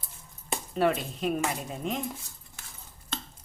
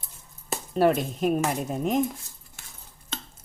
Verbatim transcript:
ನೋಡಿ ಹಿಂಗೆ ಮಾಡಿದ್ದೀನಿ.